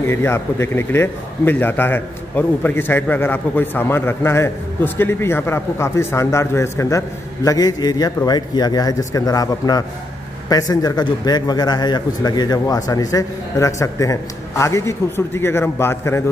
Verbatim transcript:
Area आपको देखने के लिए मिल जाता है। और ऊपर की साइड पे अगर आपको कोई सामान रखना है तो उसके लिए भी यहाँ पर आपको काफ़ी शानदार जो है इसके अंदर लगेज एरिया प्रोवाइड किया गया है, जिसके अंदर आप अपना पैसेंजर का जो बैग वगैरह है या कुछ लगेज है वो आसानी से रख सकते हैं। आगे की खूबसूरती की अगर हम बात करें